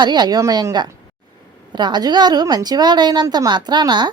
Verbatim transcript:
మరి అయోమయంగా. రాజుగారు మంచివాడైనంత మాత్రాన